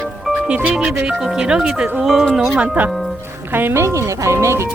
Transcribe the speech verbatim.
비둘기도 있고 기러기도, 오, 너무 많다. 갈매기네, 갈매기.